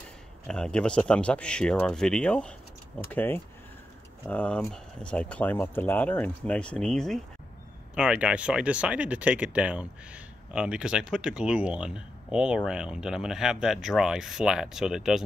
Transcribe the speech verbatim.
Uh, give us a thumbs up, share our video, okay, um, as I climb up the ladder, and nice and easy. All right, guys, so I decided to take it down um, because I put the glue on all around, and I'm going to have that dry flat so that it doesn't